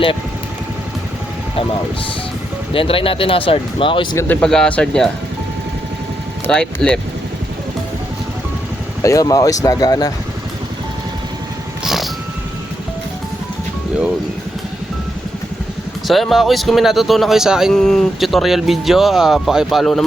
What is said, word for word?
left na mouse. Then try natin hazard. Mga kuys, ganito yung pag-hazard niya. Right, left. Ayun mga kuys, nagana. Yun. So ayun mga kuys, kung may natutunan kayo sa aking tutorial video, uh, paki-follow naman